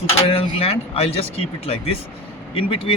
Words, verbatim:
suprarenal gland. I'll just keep it like this. In between